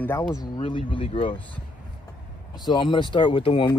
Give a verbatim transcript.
That was really, really gross. So I'm gonna start with the one we